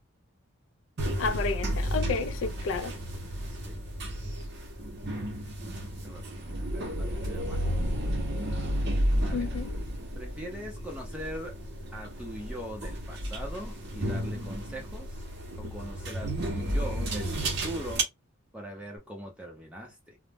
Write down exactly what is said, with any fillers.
Apariencia. Ok, sí, claro. ¿Prefieres conocer a tu yo del pasado y darle consejos, o conocer a tu yo del futuro para ver cómo terminaste?